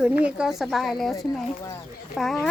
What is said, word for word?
คืนนี้ก็สบายแล้วใช่ไหมป้า